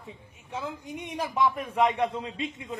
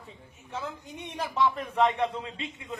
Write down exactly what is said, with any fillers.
কারণ ইনি ইনার বাপের জায়গা জমি বিক্রি করে